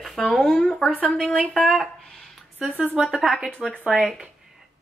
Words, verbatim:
foam or something like that. So this is what the package looks like.